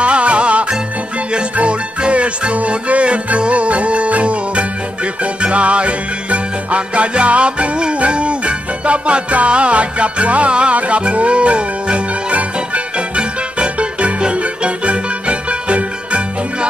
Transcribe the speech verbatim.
χίλιες βόλτες στον εαυτό και έχω πλάι αγκαλιά μου τα ματάκια που αγαπώ.